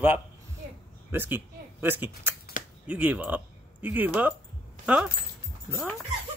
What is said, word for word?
Up. Whiskey. Whiskey. You gave up. You gave up? Huh? No?